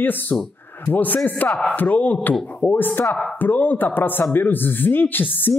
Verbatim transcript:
isso? Você está pronto ou está pronta para saber os vinte e cinco